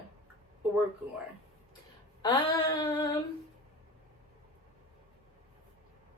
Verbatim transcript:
work on. Um,